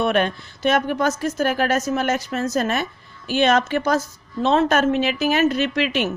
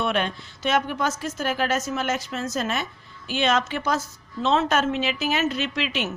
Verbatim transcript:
और है। तो ये आपके पास किस तरह का डेसिमल एक्सपेंशन है, ये आपके पास नॉन टर्मिनेटिंग एंड रिपीटिंग